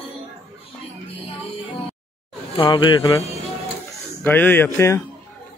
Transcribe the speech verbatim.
हाँ देख ले गाइस ਇੱਥੇ ਆ